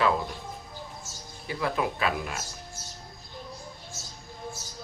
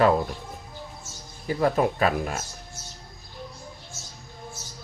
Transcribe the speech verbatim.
เก้าคิดว่าต้องกันนะ